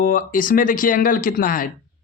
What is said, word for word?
तो इसमें देखिए एंगल कितना है,